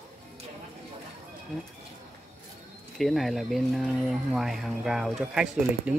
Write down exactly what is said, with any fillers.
Phía này là bên ngoài hàng rào cho khách du lịch đứng